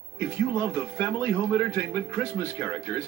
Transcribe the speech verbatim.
If you love the family home entertainment Christmas characters,